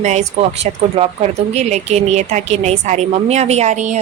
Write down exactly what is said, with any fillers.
मैं इसको अक्षत को ड्रॉप कर दूंगी, लेकिन ये था कि नई सारी मम्मियाँ भी आ रही हैं